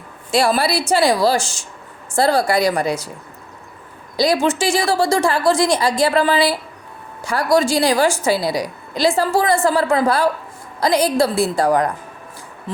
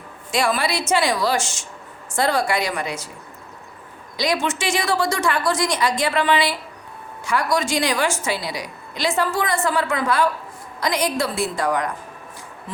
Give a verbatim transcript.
તે અમારી ઈચ્છાને વશ સર્વ કાર્યમાં રહે છે. એટલે એ પુષ્ટિજીવ તો બધું ઠાકોરજીની આજ્ઞા પ્રમાણે ઠાકોરજીને વશ થઈને રહે, એટલે સંપૂર્ણ સમર્પણ ભાવ અને એકદમ દીનતાવાળા.